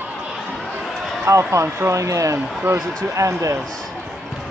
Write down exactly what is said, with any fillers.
Alphon throwing in, throws it to Andes.